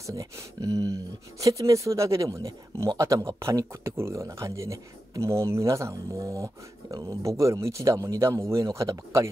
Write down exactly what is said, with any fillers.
すね。うん、説明するだけでもね、もう頭がパニックってくるような感じでね、もう皆さんもう僕よりもいち段もに段も上の方ばっかり